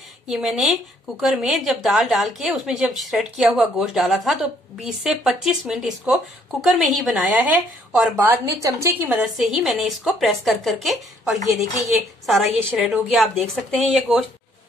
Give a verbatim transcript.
ये मैंने कुकर में जब दाल डाल के उसमें जब श्रेड किया हुआ गोश्त डाला था तो बीस से पच्चीस मिनट इसको कुकर में ही बनाया है और बाद में चमचे की मदद से ही मैंने इसको प्रेस कर करके, और ये देखिए ये सारा ये श्रेड हो गया, आप देख सकते हैं ये गोश्त।